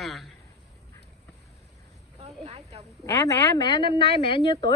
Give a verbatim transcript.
À. Mẹ mẹ mẹ năm nay mẹ nhiêu tuổi?